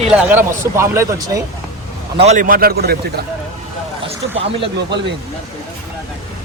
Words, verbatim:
ఇలా దగ్గర మస్తు పాములు అయితే వచ్చినాయి అన్న వాళ్ళు ఏం మాట్లాడుకుంటారు రేపు ఫస్ట్ పాము ఇలా లోపల పోయింది